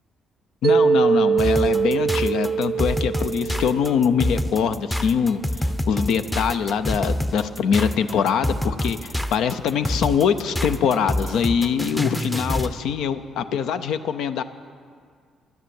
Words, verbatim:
Não, não, não. Ela é bem antiga. Tanto é que é por isso que eu não, não me recordo assim o, os detalhes lá da, das primeiras temporadas, porque parece também que são oito temporadas. Aí o final, assim, eu, apesar de recomendar